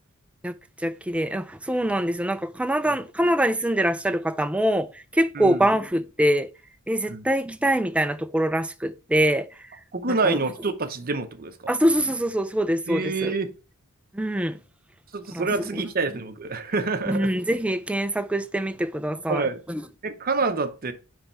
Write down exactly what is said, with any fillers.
めちゃくちゃ綺麗。あ、そうなんですよ。なんかカナダ、カナダに住んでらっしゃる方も結構バンうん。フって、え、絶対行きたいみたいなところらしくって、国内なんか、の人たちでもってことですか？あ、そうそうそうそうそう、そうです、そうです。ええ、うん。ちょっとそれは次行きたいですね、僕。うん、ぜひ検索してみてください。はい。え、カナダって